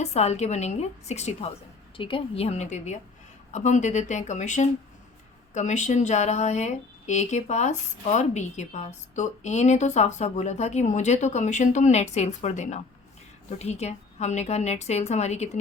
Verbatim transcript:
साल के बनेंगे सिक्सटी थाउजेंड, ठीक है, ये हमने दे दिया। अब हम दे देते हैं कमीशन। कमीशन जा रहा है ए के पास और बी के पास। तो ए ने तो साफ साफ बोला था कि मुझे तो कमीशन तुम नेट सेल्स पर देना, तो ठीक है, हमने कहा नेट सेल्स हमारी कितनी